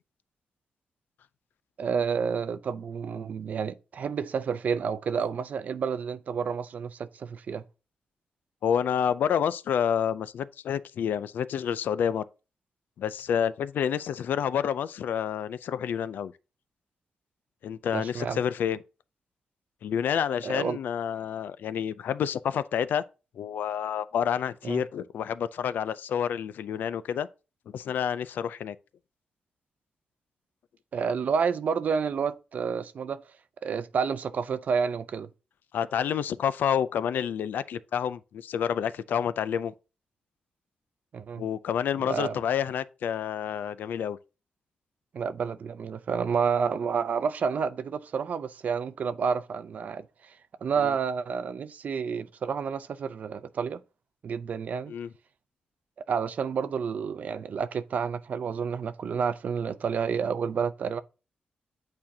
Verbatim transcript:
آآ طب وم يعني تحب تسافر فين أو كده، أو مثلًا إيه البلد اللي أنت برّه مصر نِفْسك تسافر فيها؟ هو أنا برّه مصر آه، ما سافرتش حتت كتير، يعني ما سافرتش غير السعودية مرّة، بس آه، الحتت اللي نِفْسي أسافرها برّه مصر آه، نِفْسي أروح اليونان أوي. أنت نِفْسك اشمعنى؟ تسافر فين؟ اليونان آآ وال علشان آه، يعني باحب الثقافة بتاعتها وباقرا عنها إمم. كتير وباحب أتفرّج على الصور اللي في اليونان وكده، باحس إن أنا نِفْسي أروح هناك. آآ اللي هو عايز برضه يعني اللي هو ت اسمه ده، آآ تتعلّم ثقافتها يعني وكده. أتعلّم الثقافة وكمان ال الأكل بتاعهم، نِفْسي أجرّب الأكل بتاعهم وأتعلّمه، اهم. وكمان المناظر لأ، الطبيعية هناك آه، جميلة أوي. لأ بلد جميلة فعلًا، ما ما أعرفش عنها قد كده بصراحة، بس يعني ممكن أبقى أعرف عنها عادي. إمم، أنا نِفْسي بصراحة إن أنا أسافر إيطاليا جدًا يعني، إمم، علشان برضه ال يعني الأكل بتاعها هناك حلو، أظن إحنا كلنا عارفين إن إيطاليا هي أول بلد تقريبًا